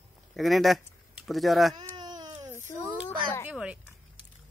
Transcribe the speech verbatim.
എങ്ങനെയുണ്ട് പുതുച്ചോറ്? അടിപൊളി.